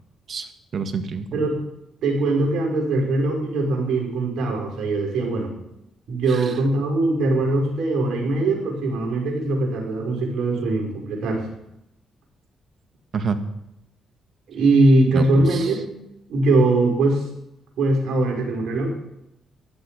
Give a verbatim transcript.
Yo lo sentí incómodo. Pero te cuento que antes del reloj yo también contaba, o sea, yo decía, bueno, yo contaba un intervalos de hora y media aproximadamente, que es lo que tarda un ciclo de sueño en completarse. Ajá. Y No, pues. casualmente, yo pues, pues ahora que tengo un reloj,